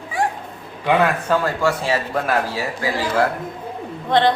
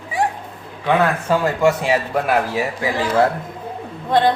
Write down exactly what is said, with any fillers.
ઘણા સમય પછી આજ બનાવીએ પહેલી વાર.